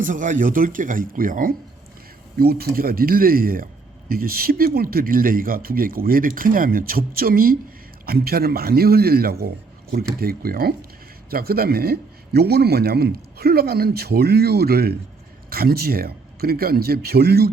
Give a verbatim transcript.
센서가 여덟 개가 있고요. 요 두 개가 릴레이예요. 이게 십이 볼트 릴레이가 두 개 있고, 왜 이렇게 크냐면 접점이 암페어를 많이 흘리려고 그렇게 돼 있고요. 자, 그 다음에 요거는 뭐냐면 흘러가는 전류를 감지해요. 그러니까 이제 변류